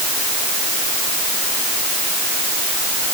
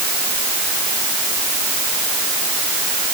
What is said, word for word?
(no speech)